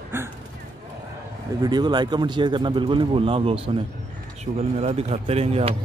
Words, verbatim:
Video को like comment share करना बिल्कुल नहीं भूलना आप दोस्तों ने। शुगर मेला दिखाते रहेंगे आप।